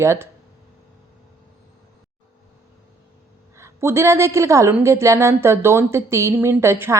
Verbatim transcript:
पुदिना देखील घालून घेतल्यानंतर दोन ते तीन मिनिटं छान